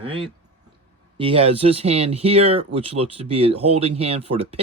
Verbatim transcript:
All right. He has this hand here, which looks to be a holding hand for the